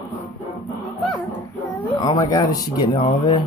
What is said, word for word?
Oh my God, is she getting all of it?